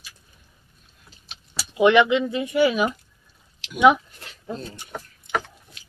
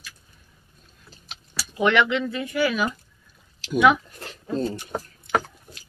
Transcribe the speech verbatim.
Collagen din siya, no? Mm. No? Mm.